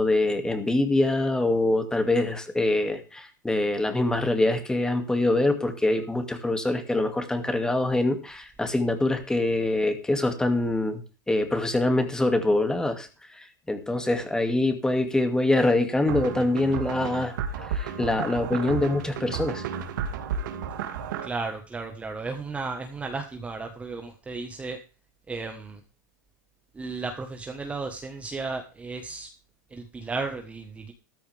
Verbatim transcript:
de envidia o tal vez eh, de las mismas realidades que han podido ver, porque hay muchos profesores que a lo mejor están cargados en asignaturas que, que eso están eh, profesionalmente sobrepobladas. Entonces ahí puede que vaya erradicando también la, la, la opinión de muchas personas. Claro, claro, claro. Es una, es una lástima, ¿verdad? Porque como usted dice, em, la profesión de la docencia es el pilar, di- diri-